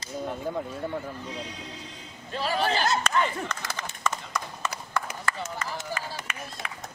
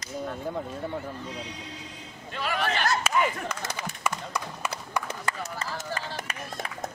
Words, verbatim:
இடமாட்டேன் இடமாட்டேன் ரொம்ப அடிக்கும்